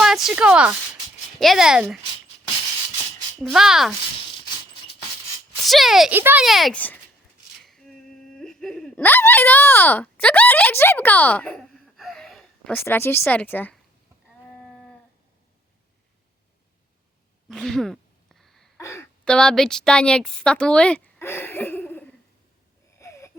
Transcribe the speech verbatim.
koła, trzy koła. Jeden. Dwa. Trzy. I taniec. Dawaj no! Cokolwiek, szybko! Bo stracisz serce. To ma być taniec statuły?